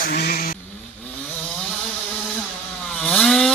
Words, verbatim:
(no speech)